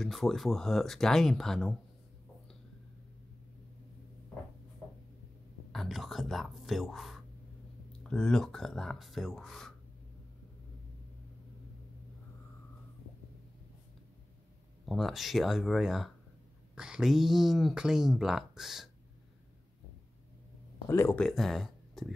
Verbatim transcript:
forty-four hertz gaming panel. And look at that filth. Look at that filth. None of that shit over here. Clean, clean blacks. A little bit there, to be